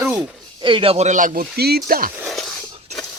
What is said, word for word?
এইটা পরে লাগবো তিতা।